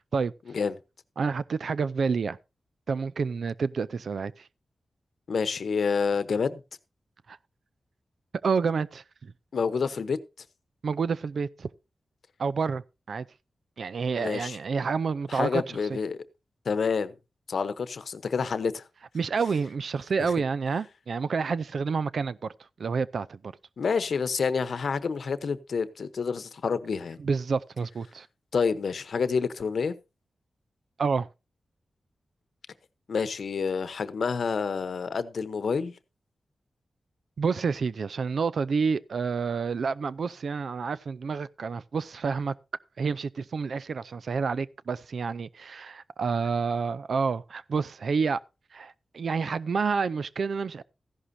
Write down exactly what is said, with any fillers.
طيب، جامد. انا حطيت حاجة في بالي يعني. انت ممكن تبدأ تسأل عادي. ماشي. آه، جماد. اه، جماد. موجودة في البيت. موجودة في البيت او بره عادي. يعني هي يعني ماشي. هي حاجة حاجة متعلقات ب... شخصية. ب... تمام. تعليقات شخص، انت كده حلتها. مش قوي، مش شخصية قوي يعني، ها يعني ممكن اي حد يستخدمها مكانك برضو لو هي بتاعتك برضو. ماشي، بس يعني ح- حاجة من الحاجات اللي بت... بت... تقدر تتحرك بيها يعني. بالظبط، مظبوط. طيب ماشي، الحاجة دي إلكترونية. اه. ماشي. آه، حجمها قد الموبايل. بص يا سيدي، عشان النقطة دي آه لا، ما بص يعني أنا عارف إن دماغك، أنا بص فاهمك، هي مش التليفون من الآخر عشان أسهل عليك بس يعني. آه, آه بص هي يعني حجمها، المشكلة إن أنا مش